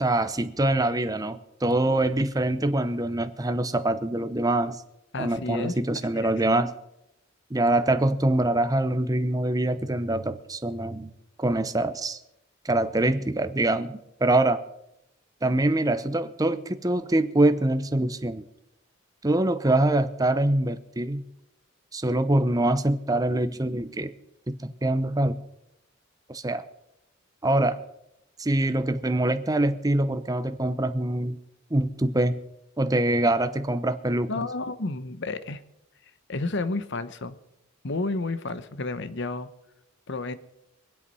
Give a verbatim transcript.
sea, así es todo en la vida, ¿no? Todo es diferente cuando no estás en los zapatos de los demás, o no Así estás en la es, situación de así los es. demás. Y ahora te acostumbrarás al ritmo de vida que tendrá otra persona con esas características, digamos. Pero ahora, también mira, eso todo, todo- es que todo te puede tener solución. Todo lo que vas a gastar a invertir solo por no aceptar el hecho de que te estás quedando calvo. O sea, ahora, si lo que te molesta es el estilo, ¿por qué no te compras un, un tupé? O te, ahora te compras pelucas. No, hombre, eso se ve muy falso, muy, muy falso, créeme. Yo probé